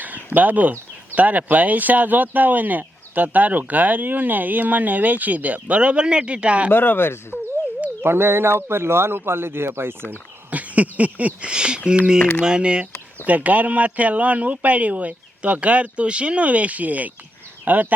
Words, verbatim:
બાબુ તારે પૈસા જોતા હોય ને તો તારું ઘર રહ્યું ને એ મને વેચી દે, બરોબર ને ટીટા? બરોબર છે, પણ મેં એના ઉપર લોન ઉપાડી લીધી છે પૈસાની. એની મને તો ઘર માથે લોન ઉપાડી હોય તો ઘર તું શીનું વેચી? હવે